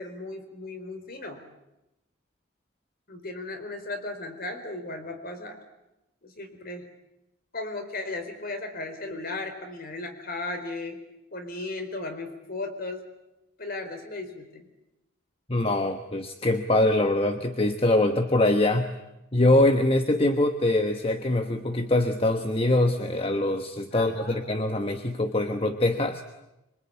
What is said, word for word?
muy, muy, muy fino. Tiene una, un estrato bastante alto, igual va a pasar. Siempre, como que allá sí podía sacar el celular, caminar en la calle, con él, tomarme fotos. Pues la verdad sí lo disfruté. No, pues qué padre, la verdad que te diste la vuelta por allá. Yo en, en este tiempo te decía que me fui poquito hacia Estados Unidos, eh, a los estados más Ajá. cercanos a México, por ejemplo, Texas.